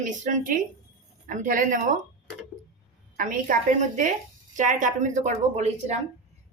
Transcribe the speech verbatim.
মিশ্রণটি আমি ঢেলে নেব। আমি এই কাপের মধ্যে চায়ের কাপের মধ্যে করব বলেছিলাম,